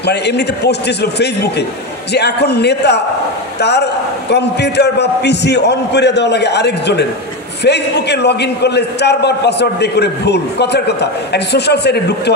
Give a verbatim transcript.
মানে এমনিতে পোস্ট দিয়েছিল ফেসবুকে যে এখন নেতা তার কম্পিউটার বা পিসি অন করে দেওয়া লাগে আরেকজনের, ফেসবুকে লগ ইন করলে চারবার পাসওয়ার্ড দিয়ে করে ভুল। কথার কথা একটা সোশ্যাল সাইটে ঢুকতে